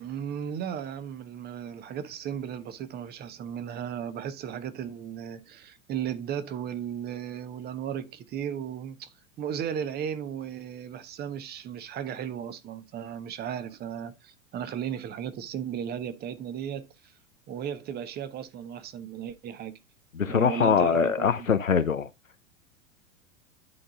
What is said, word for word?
مم، لا يا عم، الم- الحاجات السيمبل البسيطة ما فيش أحسن منها. بحس الحاجات ال- الليدات وال- والأنوار الكتير ومؤذية للعين، وبحسها مش مش حاجة حلوة أصلا. فمش عارف أنا أنا خليني في الحاجات السيمبل الهادية بتاعتنا ديت، وهي بتبقى شياك أصلا وأحسن من أي حاجة. ولا بصراحة أنت إيه رأيك؟ آه، أحسن حاجة اه.